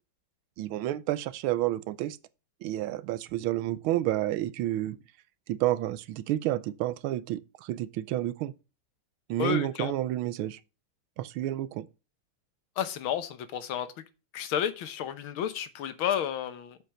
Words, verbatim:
Ils vont même pas chercher à voir le contexte et heu, bah, tu peux dire le mot «con», bah et que tu es pas en train d'insulter quelqu'un, tu es pas en train de té traiter quelqu'un de con. Oui, Mais ils oui, vont quand même clairement. enlever le message, parce qu'il y a le mot «con». Ah, c'est marrant, ça me fait penser à un truc. Tu savais que sur Windows, tu pouvais pas, hem